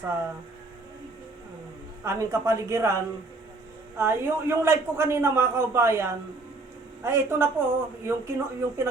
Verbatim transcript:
sa uh, aming kapaligiran. Uh, yung, yung live ko kanina mga kaubayan, ay ito na po yung, kinu, yung pinag